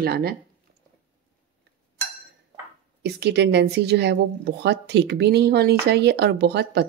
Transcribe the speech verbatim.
मिलाना है। इसकी टेंडेंसी जो है वो बहुत थिक भी नहीं होनी चाहिए और बहुत पतली